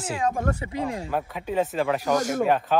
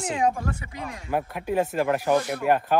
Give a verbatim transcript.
लस्सी। यहाँ पर लस्सी पीने हैं। मैं खट्टी लस्सी का बड़ा शौक है।